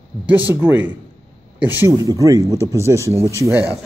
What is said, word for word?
disagree if she would agree with the position in which you have.